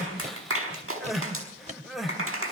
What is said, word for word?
(no speech)